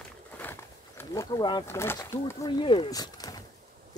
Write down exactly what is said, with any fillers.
and look around for the next two or three years.